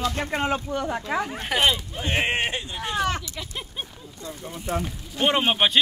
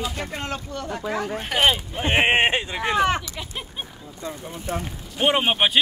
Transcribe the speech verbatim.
Aquel que no lo pudo sacar. Ey, ey, ey, tranquilo. ¿Cómo están? Puro mapachito.